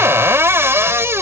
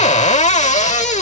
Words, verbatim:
(no speech)